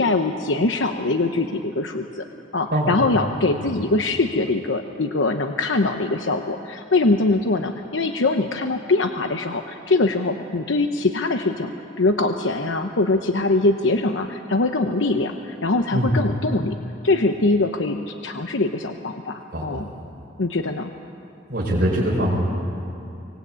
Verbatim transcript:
债务减少的一个具体的一个数字啊，然后哦，要给自己一个视觉的一个一个能看到的一个效果。为什么这么做呢？因为只有你看到变化的时候，这个时候你对于其他的事情，比如搞钱呀，或者说其他的一些节省啊，才会更有力量，然后才会更有动力。这是第一个可以尝试的一个小方法。哦，哦，你觉得呢？我觉得这个方法